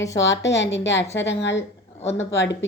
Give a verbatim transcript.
short ഹാൻഡിൻ്റെ അക്ഷരങ്ങൾ ഒന്ന് പഠിപ്പി